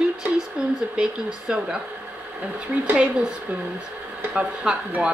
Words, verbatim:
two teaspoons of baking soda, and three tablespoons of hot water.